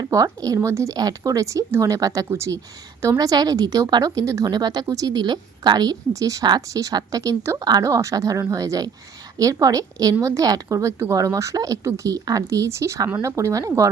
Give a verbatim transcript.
তারপর এর মধ্যে অ্যাড করেছি ধনেপাতা কুচি। তোমরা চাইলে দিতেও পারো, কিন্তু ধনেপাতা কুচি দিলে কারির যে স্বাদ সেই স্বাদটা কিন্তু আরও অসাধারণ হয়ে যায়। এরপরে এর মধ্যে অ্যাড করব একটু গরম মশলা, একটু ঘি, আর দিয়েছি সামান্য পরিমাণে গরম